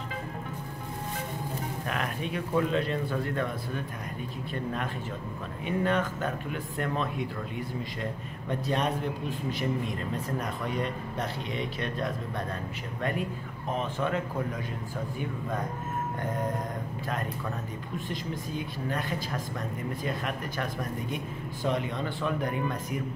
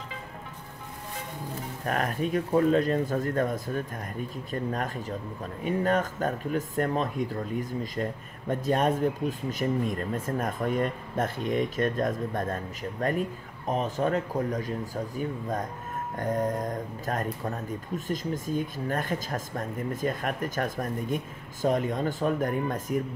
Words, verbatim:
تحریک کلاژن سازی توسط تحریکی که نخ ایجاد میکنه. این نخ در طول سه ماه هیدرولیز میشه و جذب پوست میشه میره، مثل نخهای بخیه که جذب بدن میشه، ولی آثار کلاژن سازی و تحریک کننده پوستش مثل یک نخ چسبنده، مثل یک خط چسبندگی سالیان سال در این مسیر